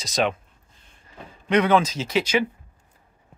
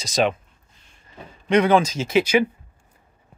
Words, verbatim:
to sew. Moving on to your kitchen.